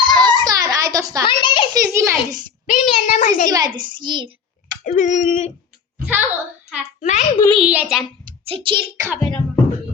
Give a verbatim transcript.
Dostlar, ay dostlar. Mən də siz yemədiniz. Bilməyənlər siz yemədiniz. Yiyin. Sağ ol. Hə. Mən bunu yeyəcəm. Çəkil kamerama.